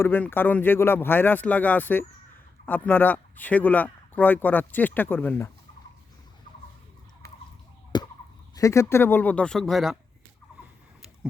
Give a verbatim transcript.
করবেন, কারণ যেগুলা ভাইরাস লাগা আছে আপনারা সেগুলা ক্রয় করার চেষ্টা করবেন না। সেই ক্ষেত্রে বলবো দর্শক ভাইরা,